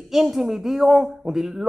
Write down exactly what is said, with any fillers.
Intimidierung und die